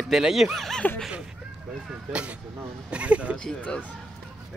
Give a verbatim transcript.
Te la llevo. Parece que estoy emocionado, honestamente.